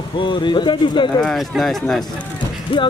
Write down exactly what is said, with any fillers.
Nice, nice, nice.